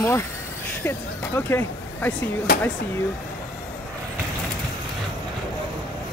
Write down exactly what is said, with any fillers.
More. Shit. Okay, I see you. I see you.